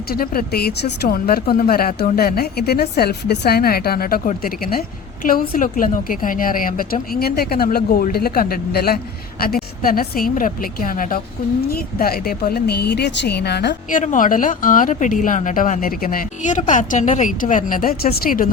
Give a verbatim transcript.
ഇതിന് പ്രത്യേകിച്ച് stone work ഒന്നും വരാത്തതുകൊണ്ട് തന്നെ ഇതിന് സെൽഫ് ഡിസൈൻ ആയിട്ടാണ് കേട്ടോ കൊടുത്തിരിക്കുന്നത്. ക്ലോസ് ലുക്കിൽ നോക്കിക്കഴിഞ്ഞാൽ അറിയാൻ പറ്റും. ഇങ്ങനത്തെയൊക്കെ നമ്മൾ ഗോൾഡിൽ കണ്ടിട്ടുണ്ട് അല്ലേ, അതിൽ തന്നെ സെയിം റെപ്ലിക്കാണ് കേട്ടോ. കുഞ്ഞി ഇതേപോലെ നേരിയ ചെയിനാണ്. ഈ ഒരു മോഡൽ ആറ് പിടിയിലാണ് കേട്ടോ വന്നിരിക്കുന്നത്. ഈ ഒരു പാറ്റേണിന്റെ റേറ്റ് വരുന്നത് ജസ്റ്റ് ഇരുന്നൂറ്